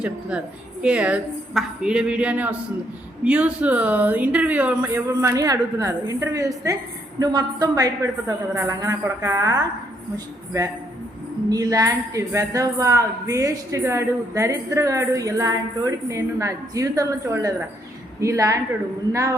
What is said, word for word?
చెప్తున్నారు. వీడియో వీడియోనే వస్తుంది. వ్యూస్ ఇంటర్వ్యూ ఇవ్వమని అడుగుతున్నారు. ఇంటర్వ్యూ ఇస్తే నువ్వు మొత్తం బయట పడిపోతావు కదరా లంగనా కొడక. నీలాంటి వెధవ వేస్ట్ గాడు దరిద్రగాడు ఇలాంటి వాడికి నేను నా జీవితంలో చూడలేదురా. నీలాంటి వాడు ఉన్నా